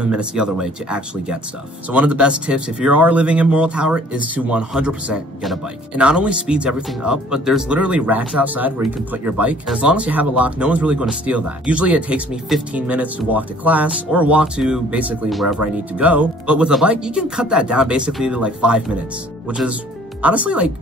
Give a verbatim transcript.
minutes the other way to actually get stuff. So one of the best tips if you are living in Moral Tower is to one hundred percent get a bike. It not only speeds everything up, but there's literally racks outside where you can put your bike. And as long as you have a lock, no one's really going to steal that. Usually it takes me fifteen minutes to walk to class or walk to basically wherever I need to go. But with a bike, you can cut that down basically to like five minutes, which is honestly like